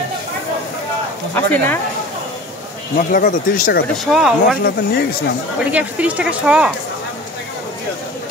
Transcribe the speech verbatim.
আছে না মশলা কত তিরিশ টাকা? মশলা তো নিয়ে গেছিলাম। ওটা কি একশো তিরিশ টাকা শ?